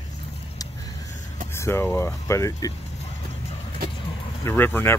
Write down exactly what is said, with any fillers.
So, uh, but it, it, the river never